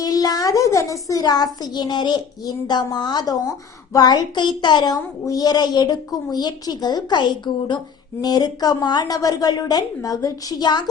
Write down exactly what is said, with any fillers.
இல்லாத தனுசு ராசியினரே, இந்த மாதம் வாழ்க்கை தரம் உயர எடுக்கும் முயற்சிகள் கைகூடும். நெருக்கமானவர்களுடன் மகிழ்ச்சியாக